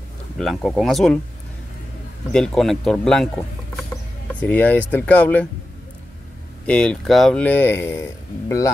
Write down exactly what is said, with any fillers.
blanco con azul, del conector blanco. Sería este el cable, el cable blanco.